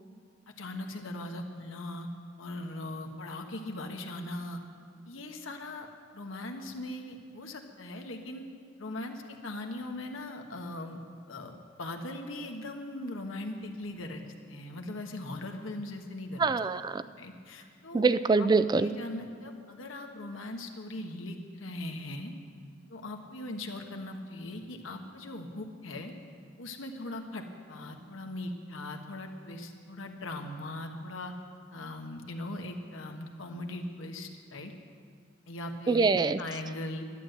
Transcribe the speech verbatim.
अचानक से दरवाज़ा खुलना और पड़ाके की बारिश आना, ये सारा रोमांस में हो सकता है, लेकिन रोमांस की कहानियों में ना अ अ, बादल भी एकदम रोमांटिकली गरजते हैं, मतलब ऐसे हॉरर फ़िल्म्स जैसे नहीं गरजते, हाँ, राइट? तो बिल्कुल, आप बिल्कुल। ये जानना जब अगर आप रोमांस स्टोरी लिख रहे हैं, तो आपको ये इंश्योर करना चाहिए कि आपका जो हुक है, उसमें थोड़ा खट्टा, थोड़ा मीठा, थोड़ा ट्विस्ट, थोड़ा ड्रामा, थोड़ा अम, यू नो एक अम, कॉमेडी ट्विस्ट, राइट? या फिर एक यस। ट्रायंगल